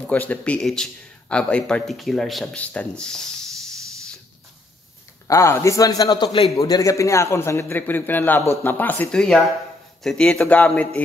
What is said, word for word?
of course, the pH of a particular substance. Ah, this one is an autoclave. O, dirga piniakon. Sang nidrik pinalabot. Napasi ito hiya. So, ito gamit